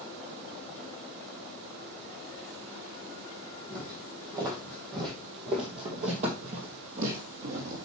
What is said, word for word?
(no speech)